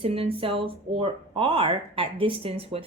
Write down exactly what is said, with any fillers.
descendant cells or are at distance with